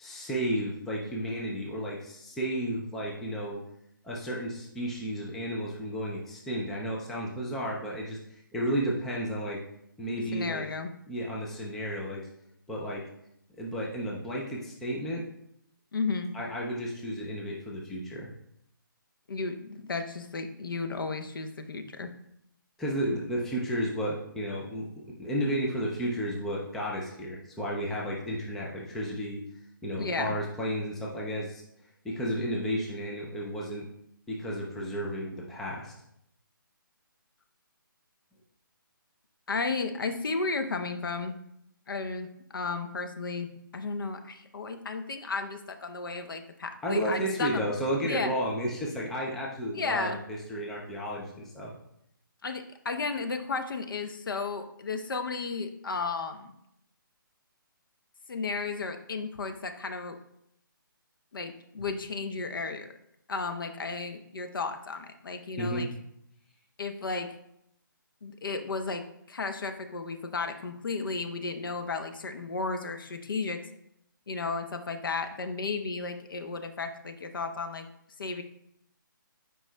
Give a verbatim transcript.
save like humanity or like save like, you know, a certain species of animals from going extinct. I know it sounds bizarre, but it just it really depends on like maybe like Scenario. yeah, on the scenario, like but like but in the blanket statement, Mhm. I, I would just choose to innovate for the future. You that's just like you would always choose the future. Because the, the future is what, you know, innovating for the future is what got us here. It's why we have like internet, electricity, you know, Yeah. cars, planes, and stuff like that. It's because of innovation, and it, it wasn't because of preserving the past. I I see where you're coming from. I um personally, I don't know. I always I think I'm just stuck on the way of like the past. I Like love I just history stuck though, on so don't get it yeah. wrong. It's just like I absolutely love Yeah. history and archaeology and stuff. I think again the question is so there's so many um scenarios or inputs that kind of like would change your area. Um like I your thoughts on it. Like, you know, like hmm if like it was like catastrophic where we forgot it completely and we didn't know about like certain wars or strategics, you know, and stuff like that, then maybe like it would affect like your thoughts on like saving